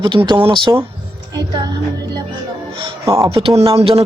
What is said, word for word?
আপু তুমি কেমন আছো? এই তো আলহামদুলিল্লাহ ভালো। আপু তোমার নাম জানো